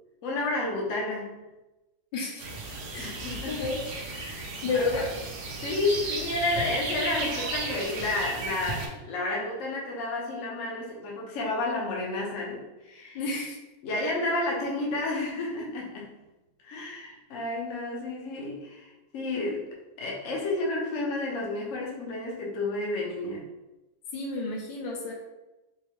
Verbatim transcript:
Una orangutana. De verdad. Sí, sí, era esa era la historia que la la la orangutana te daba así la mano y se me acuerdo que se llamaba la morenaza, ¿no? Y ahí andaba la changuita. Ay, no, sí, sí, sí, e ese yo creo que fue uno de los mejores cumpleaños que tuve de niña. Sí, me imagino, o sea